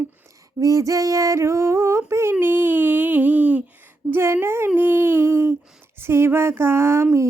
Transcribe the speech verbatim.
విజయరూపిణి Janani Sivakami